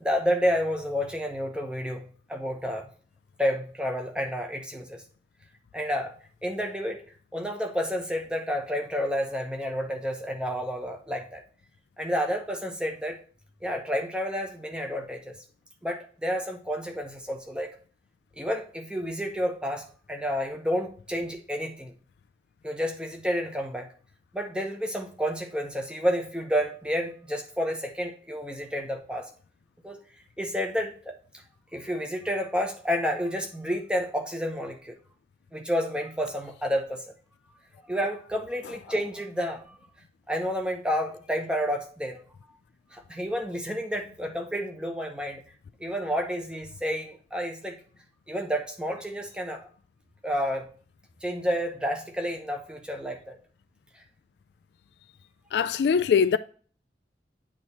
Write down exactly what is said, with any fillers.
The other day, I was watching a YouTube video about uh, time travel and uh, its uses. And uh, in that debate, one of the person said that uh, time travel has uh, many advantages and all, all, all like that. And the other person said that, yeah, time travel has many advantages, but there are some consequences also. Like, even if you visit your past and uh, you don't change anything, you just visited and come back. But there will be some consequences, even if you don't didn't just for a second you visited the past. Because he said that if you visited a past and uh, you just breathe an oxygen molecule, which was meant for some other person, you have completely changed the environment or time paradox there. Even listening that uh, completely blew my mind. Even what is he saying? Uh, it's like even that small changes can uh, uh, change uh, drastically in the future like that. Absolutely.